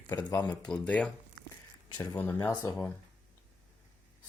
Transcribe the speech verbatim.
Перед вами плоди червоном'ясого